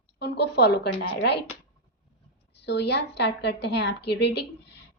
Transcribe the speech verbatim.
उनको फॉलो करना है, राइट। सो या स्टार्ट करते हैं आपकी रीडिंग।